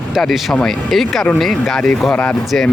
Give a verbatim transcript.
ইত্যাদির সময়। এই কারণে গাড়ি ঘোড়ার জ্যাম